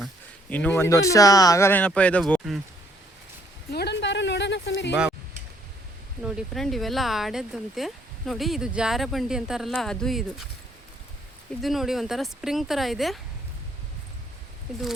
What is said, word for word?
ಇನ್ನು ಒಂದ್ ವರ್ಷ ಆಗಲ್ಲ ಏನಪ್ಪ ಇದು. ನೋಡೋಣ ಬಾರೋ ನೋಡೋಣ ಸಮೀರ್. ನೋಡಿ ಫ್ರೆಂಡ್, ಇವೆಲ್ಲ ಆಡೋದಂತೆ. ನೋಡಿ ಇದು ಜಾರ ಬಂಡಿ ಅಂತಾರಲ್ಲ ಅದು. ಇದು ಇದು ನೋಡಿ ಒಂಥರ ಸ್ಪ್ರಿಂಗ್ ಥರ ಇದೆ. ಇದು